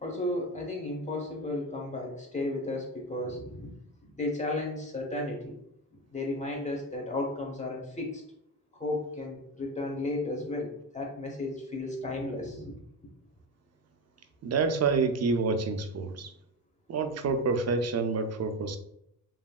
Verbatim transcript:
Also, I think impossible comebacks stay with us because they challenge certainty. They remind us that outcomes aren't fixed. Hope can return late as well. That message feels timeless. That's why we keep watching sports. Not for perfection, but for pursuit.